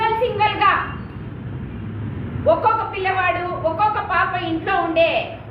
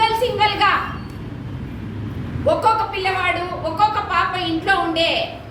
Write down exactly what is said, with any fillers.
single గా ఒక్కొక్క పిల్లవాడు ఒక్కొక్క పాప ఇంట్లో ఉండే